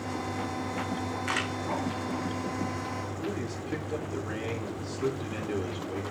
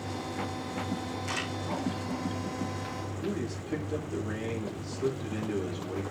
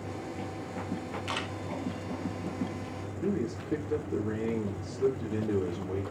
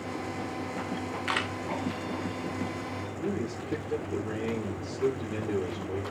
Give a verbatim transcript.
Really has picked up the ring and slipped it into his weight